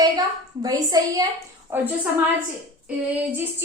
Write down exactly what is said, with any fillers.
वही सही है। और जो समाज जिस